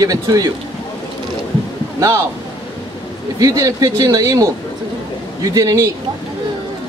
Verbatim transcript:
given to you. Now, if you didn't pitch in the imu, you didn't eat.